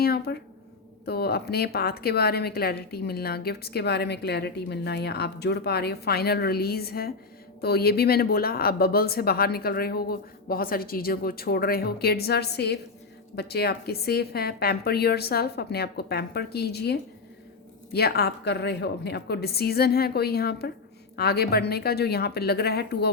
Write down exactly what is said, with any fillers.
यहाँ पर। तो अपने पाथ के बारे में क्लैरिटी मिलना, गिफ्ट्स के बारे में क्लैरिटी मिलना, या आप जुड़ पा रहे हो, फाइनल रिलीज़ है। तो ये भी मैंने बोला, आप बबल से बाहर निकल रहे हो, बहुत सारी चीज़ों को छोड़ रहे हो। किड्स आर सेफ, बच्चे आपके सेफ हैं। पैम्पर योरसेल्फ, अपने आप को पैम्पर कीजिए, या आप कर रहे हो अपने आप को। डिसीज़न है कोई यहाँ पर आगे बढ़ने का जो यहाँ पे लग रहा है। टू